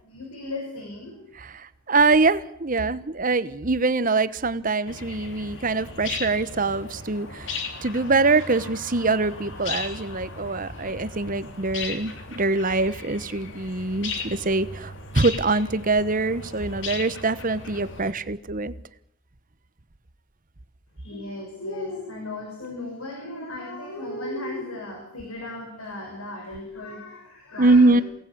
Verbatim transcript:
Uh, yeah, yeah. Uh, even you know, like sometimes we we kind of pressure ourselves to to do better because we see other people as in like, oh, uh, I I think like their their life is really, let's say, put on together. So you know, there's definitely a pressure to it. and also no one, I think no one has uh, figured out uh, the adulthood Mm-hmm. problem.